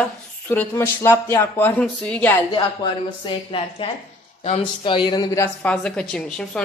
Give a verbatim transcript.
Suratıma şılap diye akvaryum suyu geldi. Akvaryuma su eklerken. Yanlışlıkla ayarını biraz fazla kaçırmışım. Sonra